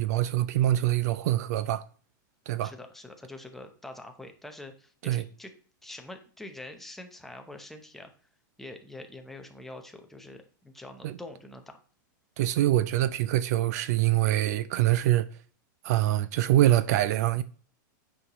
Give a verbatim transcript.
羽毛球和乒乓球的一种混合吧，对吧？是的，是的，它就是个大杂烩，但是也挺对，就什么对人身材啊或者身体啊，也也也没有什么要求，就是你只要能动就能打。对，所以我觉得匹克球是因为可能是啊、就是为了改良